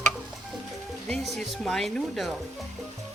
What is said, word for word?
This is my noodle.